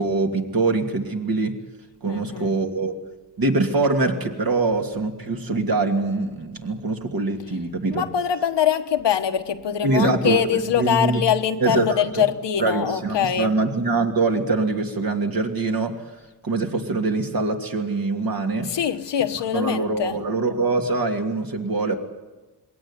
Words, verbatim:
pittori incredibili, Mhm. conosco dei performer che però sono più solitari, non, non conosco collettivi, Ma capito? potrebbe andare anche bene perché potremmo Quindi esatto, anche dislocarli potresti, all'interno del esatto, giardino, bravissima, mi stavo ok? immaginando all'interno di questo grande giardino come se fossero delle installazioni umane, Sì, sì, che fanno la loro, la assolutamente. loro cosa e uno se vuole